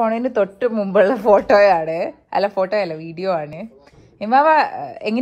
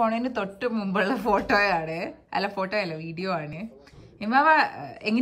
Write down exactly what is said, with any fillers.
ഫോണിന് തൊട്ട് മുമ്പുള്ള ഫോട്ടോയാണ്, അല്ല ഫോട്ടോ അല്ല വീഡിയോ ആണ്. ഇമാവ എങ്ങനെ